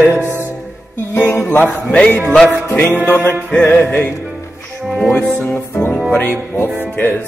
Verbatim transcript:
Jinglach, Meidlach, Kind und Kei, Schmuisen von Paribovkes,